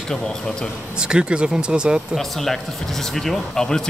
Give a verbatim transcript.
Ich glaube auch, Leute. Das Glück ist auf unserer Seite. Lasst ein Like da für dieses Video. Abonniert